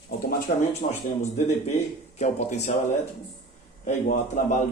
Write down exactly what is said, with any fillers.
Automaticamente nós temos D D P, que é o potencial elétrico, é igual a trabalho